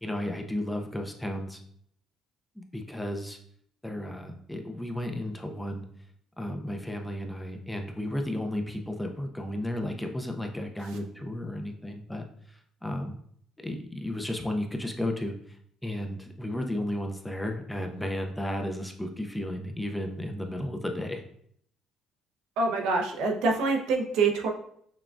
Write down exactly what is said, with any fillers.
You know, I I do love ghost towns because they're, uh it we went into one, um, my family and I, and we were the only people that were going there, like, it wasn't like a guided tour or anything, but, um, it it was just one you could just go to, and we were the only ones there, and man, that is a spooky feeling even in the middle of the day. Oh my gosh, uh, definitely think day tour